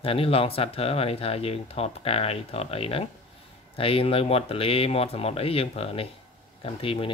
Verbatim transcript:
อันนี้ลองสัตว์เถอะอันนี้ถ่ายยืนถอดกายถอดไอ้นั้นให้ในหมดทะเลหมดสมมติไอ้ยังเผลอนี่กำทีมือ